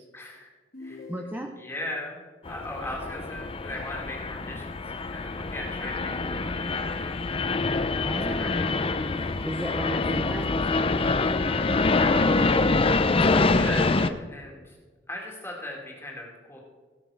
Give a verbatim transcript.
What's that? Yeah. Uh, oh, I was gonna say I wanna make more dishes and look at trying to make Is that one of your and I just thought that'd be kind of cool